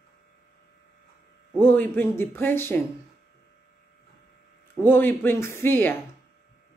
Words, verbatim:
Worry brings depression. Worry brings fear.